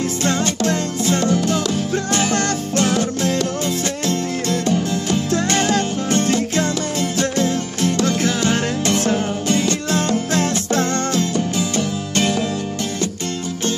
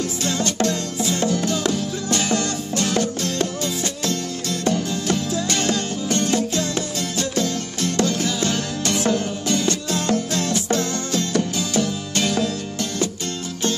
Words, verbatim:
Stai pensando, prova a farmelo sentire telepaticamente, accarezzami la testa.